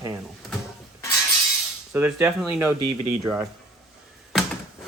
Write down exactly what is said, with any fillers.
panel. So there's definitely no D V D drive.